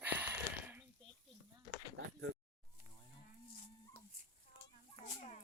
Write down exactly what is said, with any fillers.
ตัดถึก